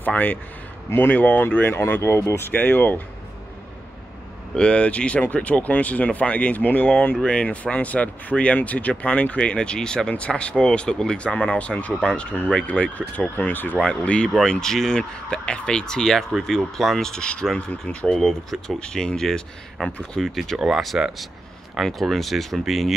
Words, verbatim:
fight money laundering on a global scale. Uh, G seven cryptocurrencies in a fight against money laundering. France had preempted Japan in creating a G seven task force that will examine how central banks can regulate cryptocurrencies like Libra. In June, the F A T F revealed plans to strengthen control over crypto exchanges and preclude digital assets and currencies from being used